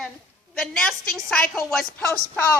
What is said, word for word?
The nesting cycle was postponed.